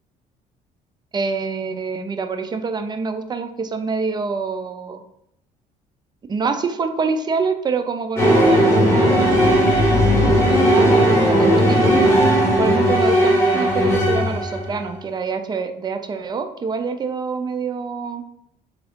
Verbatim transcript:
Eh, mira, por ejemplo, también me gustan las que son medio, no así full policiales, pero como con un tono como con toques humorísticos. Por ejemplo, me gusta mucho una serie que se llama Los Sopranos, que era de H B, de H B O, que igual ya quedó medio